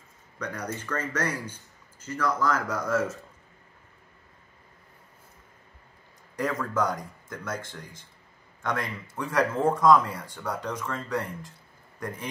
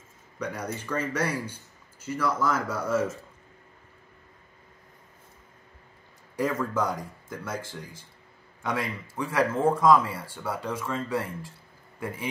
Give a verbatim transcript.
But now these green beans, she's not lying about those. Everybody that makes these. I mean, we've had more comments about those green beans than any